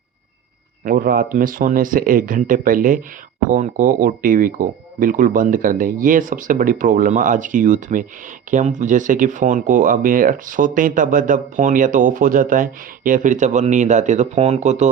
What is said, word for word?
और रात में सोने से एक घंटे पहले फ़ोन को और टीवी को बिल्कुल बंद कर दें। ये सबसे बड़ी प्रॉब्लम है आज की यूथ में कि हम जैसे कि फ़ोन को अब सोते हैं तब जब फ़ोन या तो ऑफ हो जाता है या फिर जब नींद आती है तो फ़ोन को तो